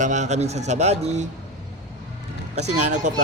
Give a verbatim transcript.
Tama ka minsan sa body. Kasi nga nagpa